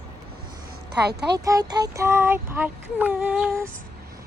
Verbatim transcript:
Tay tay tay tay tay parkımız.